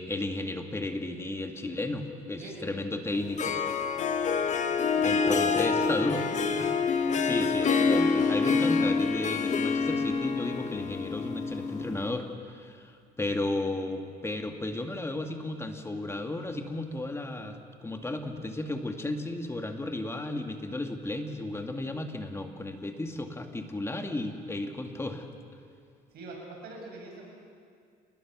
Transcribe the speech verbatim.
el ingeniero Peregrini, el chileno, es tremendo técnico. Entonces está duro. Sí, sí, a mí me encanta. Desde Manchester City yo digo que el ingeniero es un excelente entrenador. Pero, pero pues yo no la veo así como tan sobradora, así como toda la, como toda la competencia que jugó el Chelsea, sobrando a rival y metiéndole suplentes y jugando a media máquina. No, con el Betis toca titular y, e ir con todo. Sí, va a